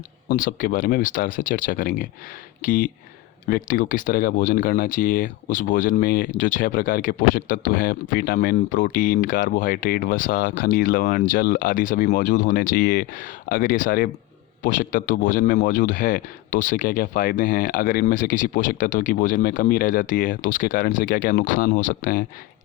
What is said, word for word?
उन सब के बारे में विस्तार से चर्चा करेंगे कि व्यक्ति को किस तरह का भोजन करना चाहिए, उस भोजन में जो छह प्रकार के पोषक तत्व हैं, विटामिन, प्रोटीन, कार्बोहाइड्रेट, वसा, खनिज, लवण, जल आदि सभी मौजूद होने चाहिए। अगर ये सारे पोषक तत्व भोजन में मौजूद है तो उससे क्या क्या फ़ायदे हैं, अगर इनमें से किसी पोषक तत्व की भोजन में कमी रह जाती है तो उसके कारण से क्या क्या नुकसान हो सकते हैं।